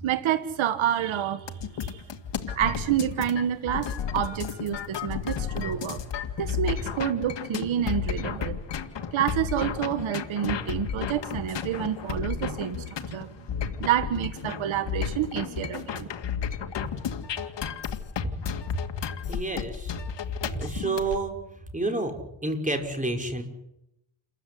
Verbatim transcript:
Methods uh, are uh, action defined in the class. Objects use these methods to do work. This makes code look clean and readable. Classes also help in team projects and everyone follows the same structure. That makes the collaboration easier again. Yes. So, you know, encapsulation